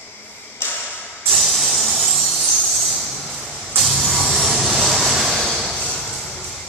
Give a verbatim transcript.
(no speech)